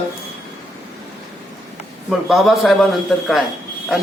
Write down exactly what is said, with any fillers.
मग बाबासाहेबांनंतर काय?